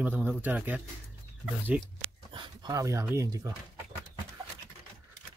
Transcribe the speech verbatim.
ꯃꯇꯨꯡꯗ ꯎꯠꯆꯔꯛꯀꯦ ꯑꯗꯣ ꯍꯧꯖꯤꯛ ꯐꯥꯕ ꯌꯥꯕ꯭ꯔꯥ ꯌꯦꯡꯁꯤꯀꯣ